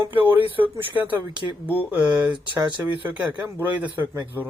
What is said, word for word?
Komple orayı sökmüşken tabii ki bu e, çerçeveyi sökerken burayı da sökmek zorunda.